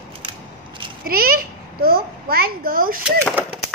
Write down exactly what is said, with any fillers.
Three, two, one, go shoot!